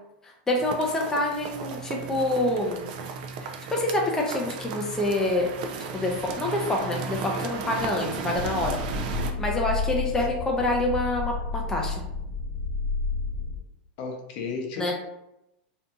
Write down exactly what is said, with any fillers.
Deve ter uma porcentagem, tipo... Tipo esses aplicativos que você... Tipo, default, não default, né? Default você não paga antes, você paga na hora. Mas eu acho que eles devem cobrar ali uma, uma, uma taxa, Ok, tipo, né?